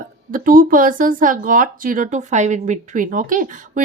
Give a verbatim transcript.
the two persons have got zero to five in between. Okay, we